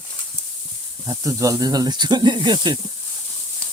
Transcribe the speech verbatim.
হাত তো জল দিয়ে জল দিয়ে চলে গেছে।